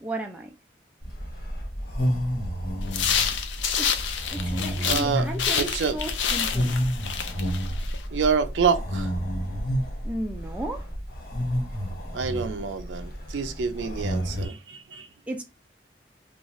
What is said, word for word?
What am I? Uh, it's a, you're a clock. No. I don't know then. Please give me the answer. It's